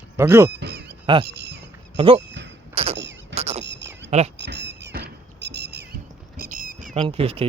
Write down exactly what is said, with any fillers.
Bago. Ha? Bago. Ala. Confused.